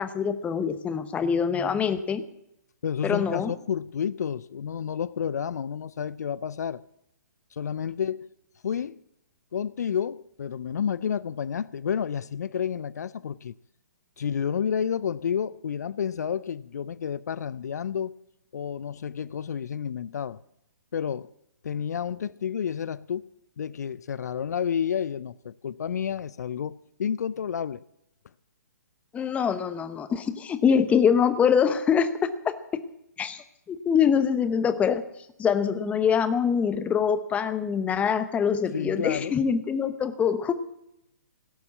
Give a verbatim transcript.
casa y después hubiésemos salido nuevamente, Pero esos pero son casos no. fortuitos, uno no los programa, uno no sabe qué va a pasar. Solamente fui contigo, pero menos mal que me acompañaste. Bueno, y así me creen en la casa porque si yo no hubiera ido contigo, hubieran pensado que yo me quedé parrandeando o no sé qué cosa hubiesen inventado. Pero tenía un testigo y ese eras tú, de que cerraron la vía y no fue culpa mía, es algo incontrolable. No, no, no, no. Y es que yo me acuerdo, yo no sé si tú te acuerdas, o sea, nosotros no llevamos ni ropa ni nada, hasta los Sí, cepillos de claro. dientes nos tocó